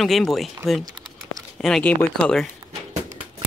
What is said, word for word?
Game Boy, and I Game Boy Color.